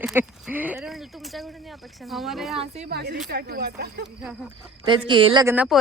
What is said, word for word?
तुमच्याकडून अपेक्षा तेच की लग्न